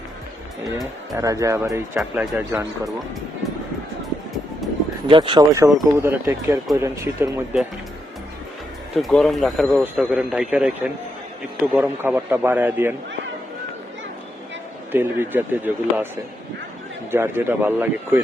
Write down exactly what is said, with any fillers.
এরা যায় আবার এই চাকলায় যায় জয়েন করবো। যাক, সবাই সবার কবুতরে টেক কেয়ার করেন। শীতের মধ্যে একটু গরম রাখার ব্যবস্থা করেন, ঢাইকা রাখেন, একটু গরম খাবারটা বাড়ায় দিয়েন, তেল বীজ জাতীয় যেগুলো আছে, যার যেটা ভাল লাগে